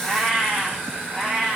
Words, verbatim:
(no speech)